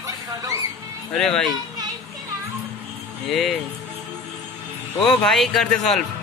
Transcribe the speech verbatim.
अरे भाई ये ओ भाई कर दे सॉल्व।